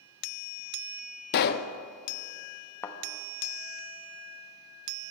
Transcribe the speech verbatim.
(no speech)